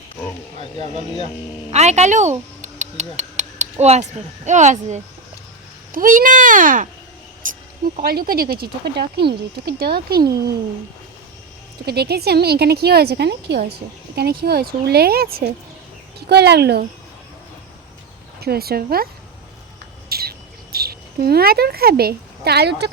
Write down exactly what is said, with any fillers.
আয় কালু, ও আসবে, ও আসবে, তুই না কালুকে দেখেছি, তোকে ডাকিনি রে, তোকে ডাকিনি, তোকে দেখেছি আমি। এখানে কী হয়েছে? এখানে কী হয়েছে? এখানে কী হয়েছে? উলে গেছে? কী করে লাগলো? কী হয়েছে বাবা? তুমি আদর খাবে? তা আদরটা